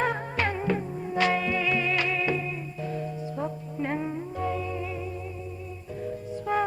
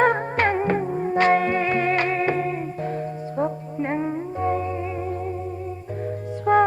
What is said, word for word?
(no speech)